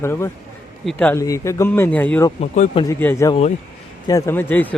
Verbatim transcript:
બરાબર, ઇટાલી કે ગમે ત્યાં યુરોપમાં કોઈ પણ જગ્યાએ જવું હોય ત્યાં તમે જઈ શકો.